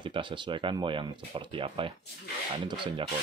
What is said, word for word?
kita sesuaikan mau yang seperti apa ya. Nah, ini untuk senja kode.